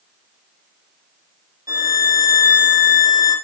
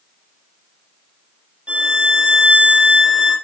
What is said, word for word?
(no speech)